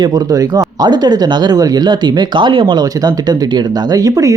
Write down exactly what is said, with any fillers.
பொறுத்த வரைக்கும் அடுத்தடுத்த நகர்வுகள் எல்லாத்தையுமே காளியம்மாளை வச்சு தான் திட்டம் திட்டி இருந்தாங்க. இப்படி